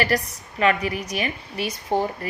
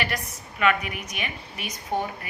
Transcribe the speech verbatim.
Let us plot the region, these four regions.